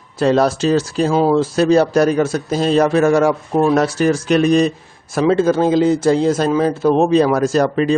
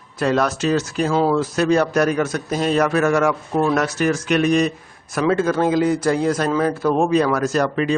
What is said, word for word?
चाहे last years के हों उससे भी आप तैयारी कर सकते हैं, या फिर अगर आपको नेक्स्ट ईयर्स के लिए सबमिट करने के लिए चाहिए असाइनमेंट तो वो भी हमारे से आप पीडीएफ